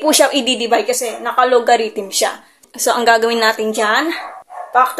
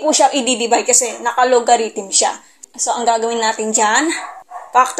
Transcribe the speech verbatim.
po siyang i-divide kasi naka-logarithm siya. So, ang gagawin natin dyan, factor